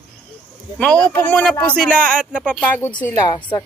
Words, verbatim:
Mauupo muna po sila at napapagod sila sa